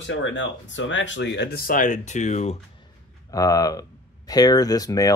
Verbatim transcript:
Right now, so I'm actually, I decided to uh, pair this male